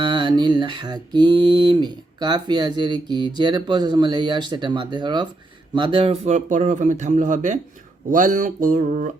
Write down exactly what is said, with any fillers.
আনিল হাকিমি কাফিয়া জের কি জের পর লেগে আসছে এটা মাদে হরফ মাদে হরফ পরের হরফ আমি থামলে হবে ওয়াল কুরআন